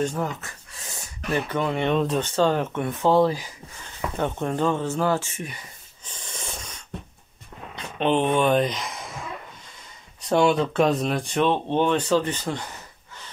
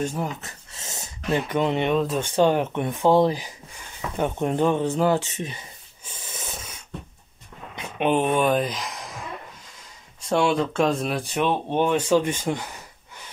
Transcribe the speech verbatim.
Znak neka on je ovdje ostavio ako im fali, ako im dobro znači. Ovaj, samo da kažem, znači u ovoj sobi sam